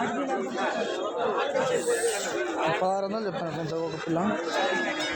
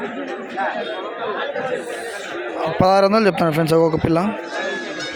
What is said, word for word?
పదహారు వందలు చెప్తాను ఫ్రెండ్స్ ఒక్కొక్క పిల్ల.